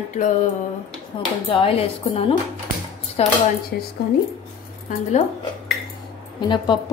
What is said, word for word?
దాంట్లో కొంచెం ఆయిల్ వేసుకున్నాను. స్టవ్ ఆన్ చేసుకొని అందులో మినపప్పు,